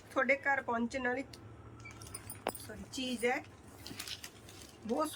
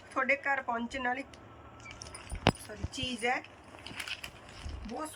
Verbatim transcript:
ਤੁਹਾਡੇ ਘਰ ਪਹੁੰਚਣ ਵਾਲੀ ਸੌਰੀ ਚੀਜ਼ ਹੈ। ਬਹੁਤ